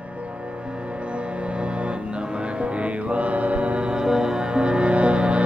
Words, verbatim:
Namah Shivaya.